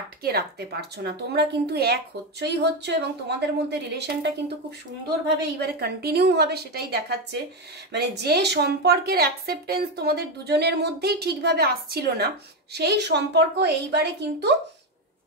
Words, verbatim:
আটকে রাখতে পারছো না, তোমরা কিন্তু এক হচ্ছই হচ্ছ এবং তোমাদের মধ্যে রিলেশনটা কিন্তু খুব সুন্দরভাবে এইবারে কন্টিনিউ হবে, সেটাই দেখাচ্ছে। মানে যে সম্পর্কের অ্যাকসেপ্টেন্স তোমাদের দুজনের মধ্যেই ঠিকভাবে আসছিল না, সেই সম্পর্ক এইবারে কিন্তু